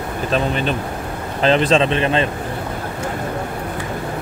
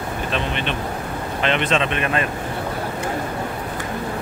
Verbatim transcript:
Kita mau minum. Ayo bisa ambilkan air.